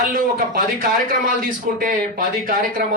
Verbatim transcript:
వాళ్ళు ఒక పది కార్యక్రమాలు తీసుకుంటే పది కార్యక్రమాలు